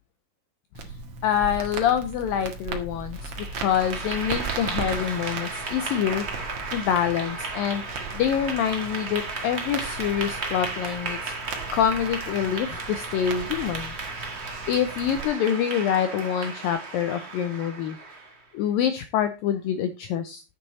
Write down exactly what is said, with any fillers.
I love the lighter ones because they make the heavy moments easier to balance, and they remind me that every series plotline needs comedic relief to stay human. If you could rewrite one chapter of your movie, which part would you adjust?